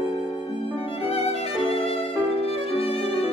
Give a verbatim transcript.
(no speech)